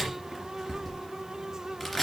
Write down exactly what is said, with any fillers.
(no speech)